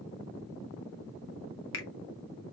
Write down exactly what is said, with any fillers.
(no speech)